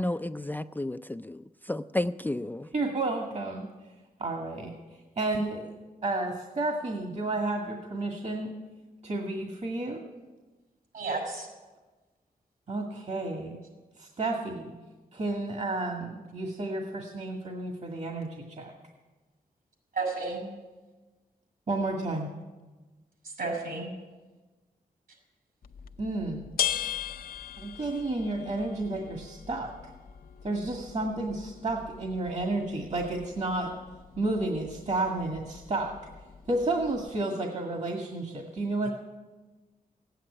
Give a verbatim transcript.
know exactly what to do. So thank you. You're welcome. All right. And uh, Steffi, do I have your permission to read for you? Yes. Okay. Steffi, can um, you say your first name for me for the energy check? Steffi. One more time. Steffi. Hmm. I'm getting in your energy that you're stuck. There's just something stuck in your energy, like it's not moving, it's stagnant, it's stuck. This almost feels like a relationship. Do you know what?